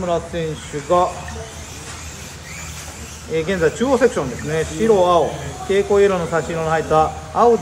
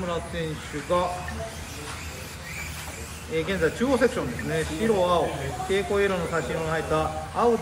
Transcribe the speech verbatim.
村選手が、えー、現在中央セクションですね、白青、蛍光イエローの差し色の入った青